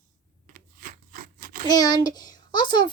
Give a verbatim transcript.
And also,